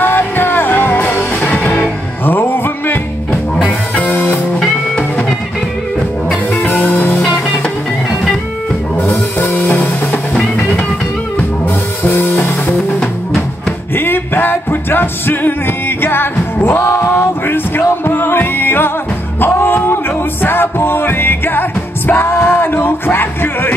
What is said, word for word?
over me. He bad production, he got Walrus gumbo, he got oh no sample, he got Spinal Cracker.